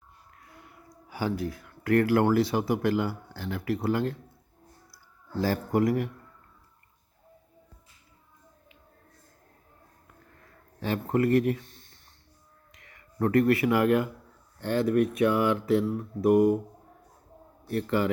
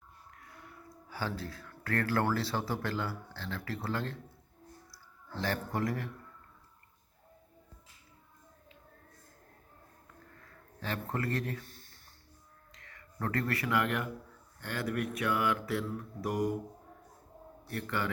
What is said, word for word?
ਹਾਂਜੀ, ਟਰੇਡ ਲਾਉਣ ਲਈ ਸਭ ਤੋਂ ਪਹਿਲਾਂ ਐਨ ਐਫ ਟੀ ਖੋਲਾਂਗੇ, ਲੈਪ ਖੋਲਾਂਗੇ, ਐਪ ਖੁੱਲ੍ਹ ਗਈ ਜੀ। ਨੋਟੀਫਿਕੇਸ਼ਨ ਆ ਗਿਆ, ਇਹਦੇ ਵਿੱਚ ਚਾਰ ਤਿੰਨ ਦੋ ਇੱਕ ਆ ਰਿਹਾ।